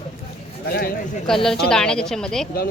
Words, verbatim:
कलरचे दाणे त्याच्यामध्ये